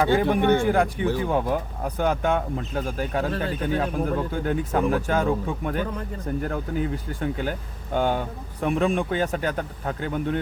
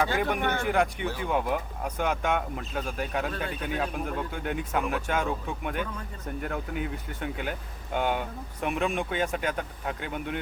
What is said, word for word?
ठाकरे बंधूंची राजकीय युती व्हावं असं आता म्हटलं जात आहे, कारण त्या ठिकाणी आपण जर बघतोय दैनिक सामनाच्या रोखोकमध्ये संजय राऊतांनी हे विश्लेषण केलंय. संभ्रम नको यासाठी आता ठाकरे बंधूंनी